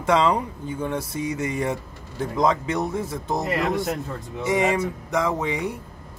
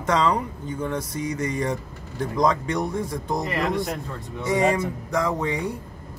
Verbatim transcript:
Town, you're gonna see the uh, the black buildings, the tall yeah, buildings, towards the building. and that way